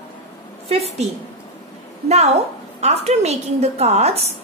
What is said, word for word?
fifteen. Now, after making the cards,